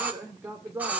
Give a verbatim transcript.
Got the dog.